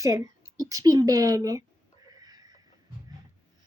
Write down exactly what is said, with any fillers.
iki bin beğeni.